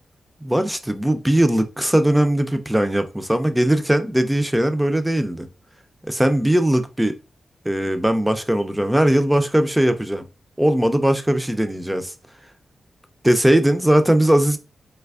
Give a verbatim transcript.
Var işte bu bir yıllık kısa dönemli bir plan yapması ama gelirken dediği şeyler böyle değildi. E sen bir yıllık bir e, ben başkan olacağım. Her yıl başka bir şey yapacağım. Olmadı başka bir şey deneyeceğiz. Deseydin zaten biz Aziz